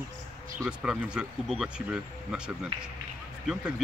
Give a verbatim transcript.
które sprawią, że ubogacimy nasze wnętrze. W piątek